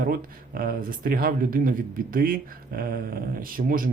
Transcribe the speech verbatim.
Народ застерігав людину від біди, що може